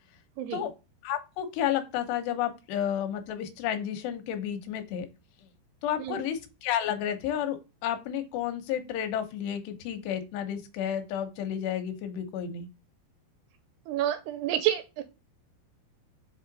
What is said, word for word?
तो जी। आपको क्या लगता था जब आप अ, मतलब इस ट्रांज़िशन के बीच में थे, तो आपको हुँ। रिस्क क्या लग रहे थे और आपने कौन से ट्रेड ऑफ लिए कि ठीक है इतना रिस्क है तो अब चली जाएगी फिर भी कोई नहीं? न देखिए